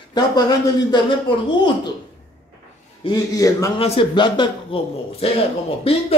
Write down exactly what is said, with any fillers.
Está pagando el internet por gusto. Y, y el man hace plata como sea, como pinta.